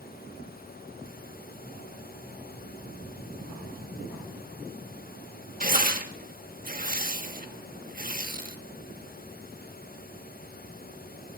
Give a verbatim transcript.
(no speech)